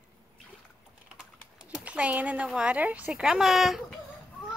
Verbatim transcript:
You playing in the water? Say, Grandma.